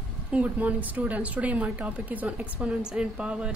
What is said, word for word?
Good morning students. Today my topic is on exponents and powers.